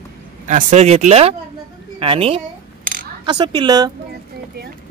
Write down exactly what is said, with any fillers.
असं घेतलं आणि असं पिलं.